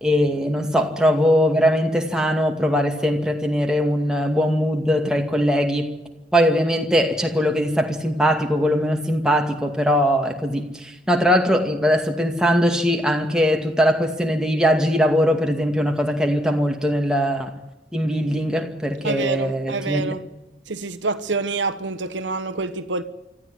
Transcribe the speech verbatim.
e non so, trovo veramente sano provare sempre a tenere un buon mood tra i colleghi. Poi ovviamente c'è quello che ti sta più simpatico, quello meno simpatico, però è così. No, tra l'altro adesso pensandoci anche tutta la questione dei viaggi di lavoro, per esempio, è una cosa che aiuta molto nel team building È vero, perché è ti mette... vero. Sì, sì, situazioni appunto che non hanno quel tipo